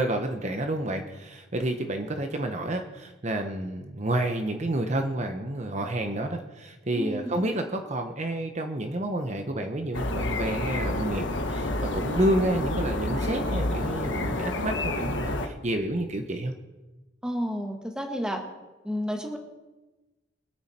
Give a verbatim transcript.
Rơi vào cái tình trạng đó, đúng hông bạn? Vậy thì cho bạn có thể cho mình hỏi á là, ừm, ngoài những cái người thân và những người họ hàng đó đó, thì, ờ, không Ừm. biết là có còn ai trong những cái mối quan hệ của bạn, ví dụ như bạn bè hay là đồng nghiệp á, mà cũng đưa ra những cái lời nhận xét ha, kiểu như là, những cái ánh mắt, kiểu như là, dè bỉu như kiểu vậy hông? Ồ, thật ra thì là, ừm, nói chung